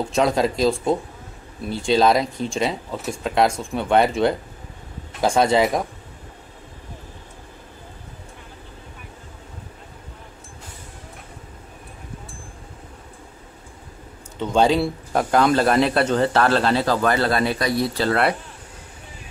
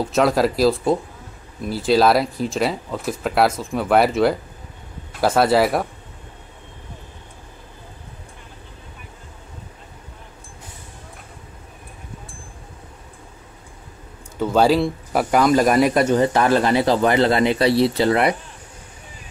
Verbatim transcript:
चढ़ करके उसको नीचे ला रहे हैं, खींच रहे हैं, और किस प्रकार से उसमें वायर जो है कसा जाएगा। तो वायरिंग का काम लगाने का जो है, तार लगाने का, वायर लगाने का ये चल रहा है।